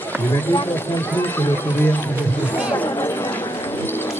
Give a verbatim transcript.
Y bendito sea el fruto de tu vientre, Jesús.